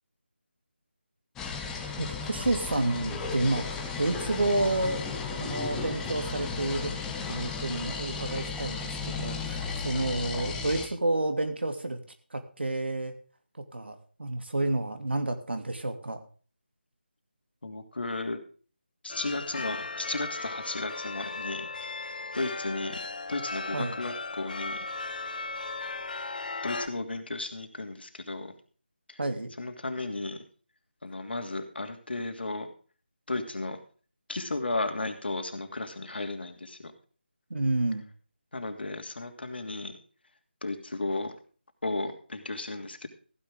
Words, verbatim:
福祉さんって今ドイツ語を勉強されているというのをお伺いしたいんですけど、そのドイツ語を勉強するきっかけとか、あのそういうのは何だったんでしょうか？僕、しちがつの、しちがつとはちがつに、ドイツに、ドイツの語はい、学学校にドイツ語を勉強しに行くんですけど、はい、そのために、あの、まずある程度、ドイツの基礎がないとそのクラスに入れないんですよ。うん、なので、そのためにドイツ語を勉強してるんですけど、